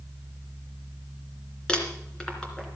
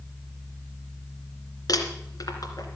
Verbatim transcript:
(no speech)